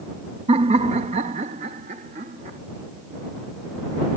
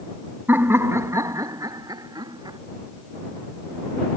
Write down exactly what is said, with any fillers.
(no speech)